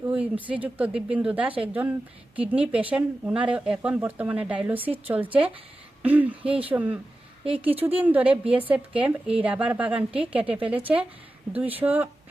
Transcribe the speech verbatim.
ওই শ্রীযুক্ত দিব্যেন্দু দাস একজন কিডনি পেশেন্ট, ওনার এখন বর্তমানে ডায়ালিসিস চলছে। এই এই কিছুদিন ধরে বিএসএফ ক্যাম্প এই রাবার বাগানটি কেটে ফেলেছে। দুইশো